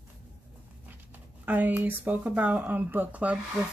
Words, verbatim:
I spoke about um, book club with